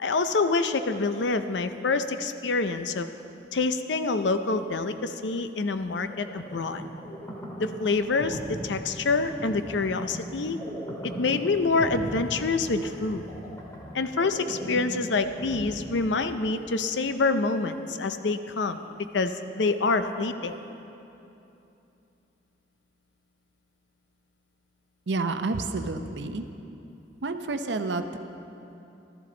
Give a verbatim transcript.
I also wish I could relive my first experience of tasting a local delicacy in a market abroad. The flavors, the texture, and the curiosity, it made me more adventurous with food. And first experiences like these remind me to savor moments as they come because they are fleeting. Yeah, absolutely. One first I loved